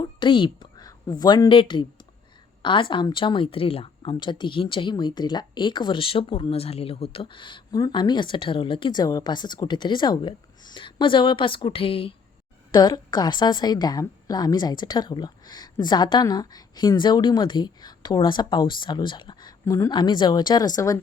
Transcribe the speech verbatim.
Trip, one day trip. आज आमच्या मैत्रीला, आमच्या तिघींच्याही मैत्रीला एक वर्ष पूर्ण झालेलं होतं, म्हणून आम्ही असं ठरवलं की जवळपासच कुठेतरी जाऊयात. मग जवळपास कुठे, तर कासासाई डॅमला आम्ही जायचं ठरवलं. जाताना हिंजवडीमध्ये थोडासा पाऊस चालू झाला, म्हणून आम्ही जवळच्या रसवंती